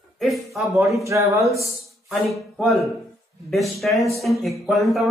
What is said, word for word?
if a body travels an equal distance in equal interval